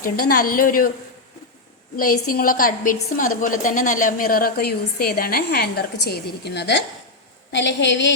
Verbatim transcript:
ണ്ട് നല്ലൊരു ഗ്ലേസിംഗ് ഉള്ള കട്ട് ബീഡ്സും അതുപോലെ തന്നെ നല്ല മിററൊക്കെ യൂസ് ചെയ്താണ് ഹാൻഡ് വർക്ക് ചെയ്തിരിക്കുന്നത്. നല്ല ഹെവി